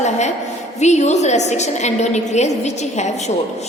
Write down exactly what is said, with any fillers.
है, we use restriction endonuclease which have showed